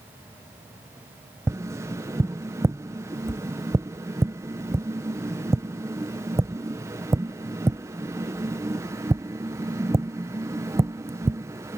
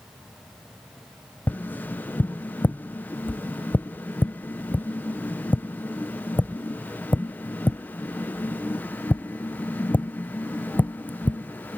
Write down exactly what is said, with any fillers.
(no speech)